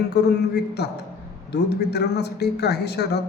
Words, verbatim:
करून विकतात. दूध वितरणासाठी काही शहरात